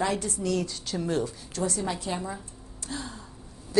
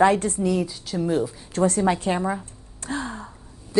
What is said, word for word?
I just need to move. Do you want to see my camera?